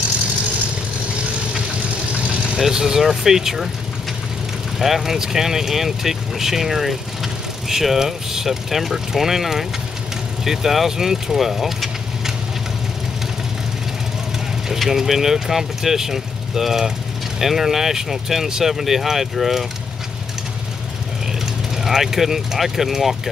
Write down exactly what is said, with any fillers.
This is our feature. Athens County Antique Machinery Show, September twenty-ninth, two thousand twelve. There's going to be no competition. The International ten seventy Hydro, I couldn't I couldn't walk out.